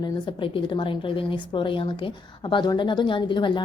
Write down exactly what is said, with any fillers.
Separate ചെയ്തിട്ട് marine drive എങ്ങനെ explore ചെയ്യാമെന്നൊക്കെ. അപ്പോൾ അതുകൊണ്ട് തന്നെ അതും ഞാൻ ഇതിൽ വല്ലാണ്ട്